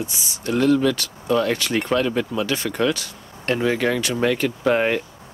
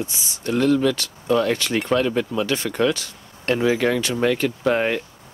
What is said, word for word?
It's a little bit, or actually quite a bit more difficult, and we're going to make it by